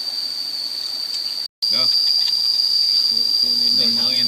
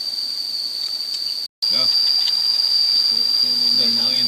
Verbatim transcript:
เนาะคือคือเลย